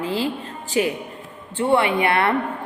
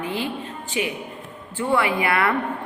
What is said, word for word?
છે. જો અહીંયા